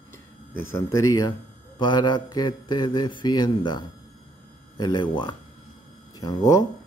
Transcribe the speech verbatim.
de santería para que te defienda el Ewa. Shango